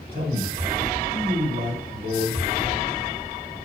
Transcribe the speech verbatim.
Tell me, do you like Lord?